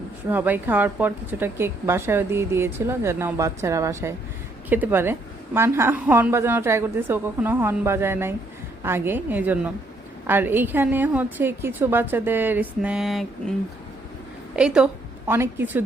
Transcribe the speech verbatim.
সবাই খাওয়ার পর কিছুটা কেক বাসায়ও দিয়ে দিয়েছিল যেন বাচ্চারা বাসায় খেতে পারে। মানহা হর্ন বাজানো ট্রাই করতেছে, ও কখনো হর্ন বাজায় নাই আগে, এই জন্য। আর এইখানে হচ্ছে কিছু বাচ্চাদের স্ন্যাক, এই তো অনেক কিছু